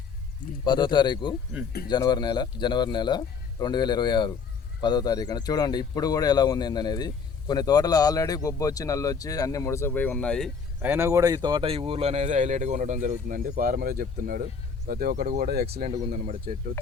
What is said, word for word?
పదో తారీఖు జనవరి నెల జనవరి నెల రెండు వేల ఇరవై ఆరు పదో తారీఖున చూడండి ఇప్పుడు కూడా ఎలా ఉంది అనేది. కొన్ని తోటలు ఆల్రెడీ గొబ్బ వచ్చి నల్లొచ్చి అన్ని ముడిసిపోయి ఉన్నాయి. అయినా కూడా ఈ తోట ఈ ఊర్లో అనేది హైలైట్గా ఉండడం జరుగుతుందండి. ఫార్మరే చెప్తున్నాడు. ప్రతి ఒక్కరు కూడా ఎక్సలెంట్గా ఉందన్నమాట చెట్టు.